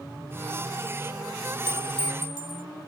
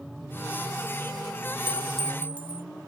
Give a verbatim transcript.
(no speech)